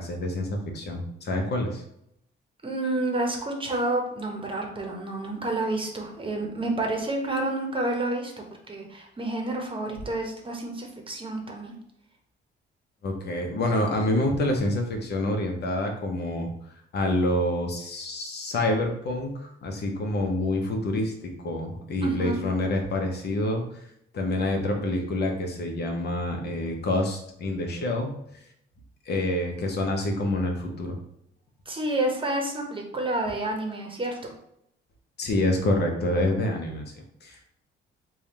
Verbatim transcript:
Ser de ciencia ficción. ¿Sabe cuáles? Mm, la he escuchado nombrar, pero no, nunca la he visto. Eh, me parece raro nunca haberla visto porque mi género favorito es la ciencia ficción también. Ok, bueno, a mí me gusta la ciencia ficción orientada como a los cyberpunk, así como muy futurístico, y Blade Ujú. Runner es parecido. También hay otra película que se llama eh, Ghost in the Shell, eh, que son así como en el futuro. Sí, esta es una película de anime, ¿cierto? Sí, es correcto, es de anime, sí.